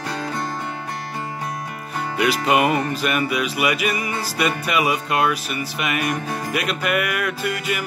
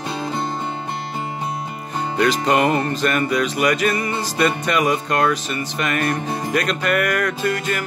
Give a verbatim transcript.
There's poems and there's legends that tell of Carson's fame. They compare to Jim